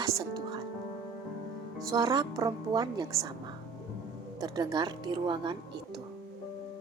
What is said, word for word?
sentuhan. Suara perempuan yang sama terdengar di ruangan itu.